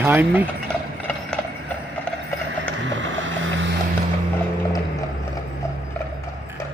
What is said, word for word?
Behind me.